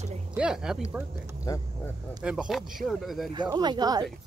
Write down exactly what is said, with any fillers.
today. Yeah, happy birthday. Yeah, yeah, yeah. And behold the shirt that he got oh for my his God. birthday.